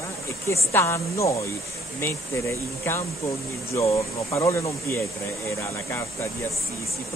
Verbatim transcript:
e che sta a noi mettere in campo ogni giorno. Parole non pietre era la carta di Assisi.